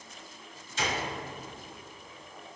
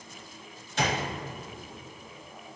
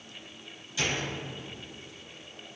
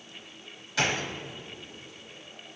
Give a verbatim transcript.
(no speech)